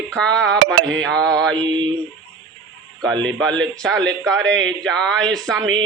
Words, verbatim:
खामहि आई। कलिबल छल करे जाय समी